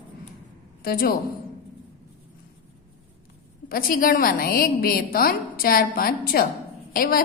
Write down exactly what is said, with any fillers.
તો જો પછી ગણવાના એક બે ત્રણ ચાર પાંચ છ આવ્યા